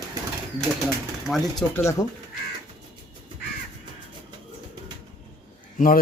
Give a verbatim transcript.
দেখলাম মাদির চোখটা দেখো, নড়ে